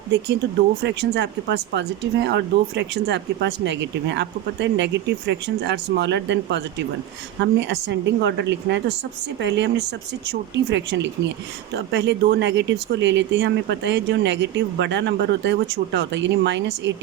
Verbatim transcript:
देखिए तो दो फ्रैक्शंस आपके पास पॉजिटिव हैं और दो फ्रैक्शंस आपके पास नेगेटिव हैं। आपको पता है negative fractions are smaller than positive one. हमने असेंडिंग ऑर्डर लिखना है तो सबसे पहले हमने सबसे छोटी फ्रैक्शन लिखनी है। तो अब पहले दो नेगेटिव्स को ले लेते हैं। हमें पता है जो नेगेटिव बड़ा नंबर होता है वो छोटा होता है, यानी माइनस एटी